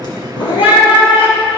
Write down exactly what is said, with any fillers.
(no speech)